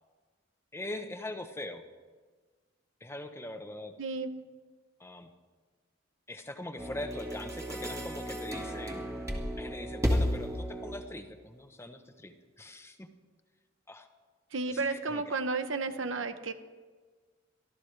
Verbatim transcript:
Es, es algo feo. Es algo que la verdad Sí. am, está como que fuera de tu alcance, porque no es como que te dicen, la gente dice, bueno, pero no te pongas triste, pues no, o sea, no estés triste. Ah, Sí, pero entonces es es como como que, como cuando dicen eso, ¿no? De que